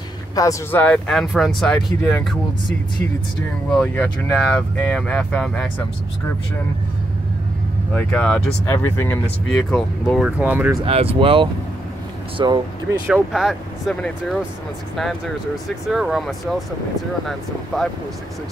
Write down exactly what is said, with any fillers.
Passenger side and front side, heated and cooled seats, heated steering wheel. You got your nav, A M, F M, X M subscription. Like uh, just everything in this vehicle. Lower kilometers as well. So give me a shout, Pat, seven eight zero, seven six nine, zero zero six zero, or on my cell, seven eight zero, nine seven five, four six six.